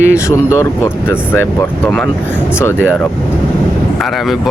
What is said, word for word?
সুন্দর করতেছে বর্তমান সৌদি আরব। আর আমি